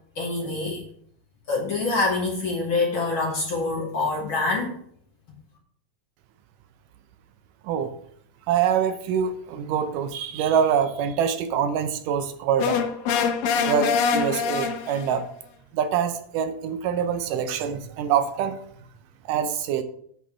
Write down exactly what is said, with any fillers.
Anyway, uh, do you have any favorite uh, rug store or brand? Oh, I have a few go-tos. There are uh, fantastic online stores called uh, Rug U S A and uh, that has an incredible selections and often as sale.